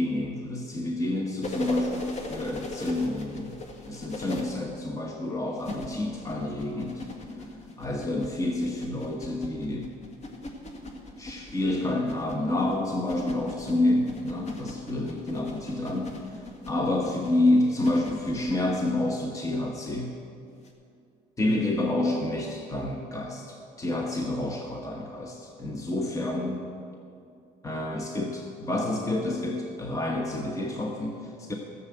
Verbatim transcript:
das C B D hinzu, zum Beispiel äh, ist entzündungshemmend zum Beispiel oder auch appetitanregend. Also empfiehlt sich für Leute, die Schwierigkeiten haben, Nahrung zum Beispiel aufzunehmen, ja, das regt den Appetit an. Aber für die, zum Beispiel für Schmerzen brauchst du T H C. C B D berauscht nicht deinen Geist. T H C berauscht aber deinen Geist. Insofern, äh, es gibt, was es gibt, es gibt reine C B D-Tropfen, es gibt